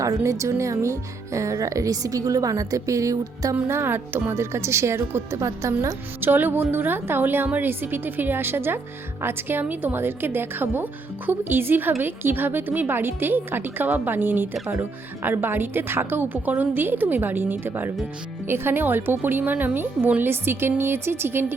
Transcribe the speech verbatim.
কারণের জন্য আমি রেসিপিগুলো বানাতে পেরে উঠতাম না আর তোমাদের কাছে শেয়ারও করতে পারতাম না। চলো বন্ধুরা, তাহলে আমার রেসিপিতে ফিরে আসা যাক। আজকে আমি তোমাদেরকে দেখাবো খুব ইজিভাবে কিভাবে তুমি বাড়িতে কাঠি কাবাব বানিয়ে নিতে পারো, আর বাড়িতে থাকা উপকরণ দিয়েই তুমি বানিয়ে নিতে পারবে। এখানে অল্প পরিমাণ আমি বোনলেস চিকেন নিয়েছি। চিকেনটি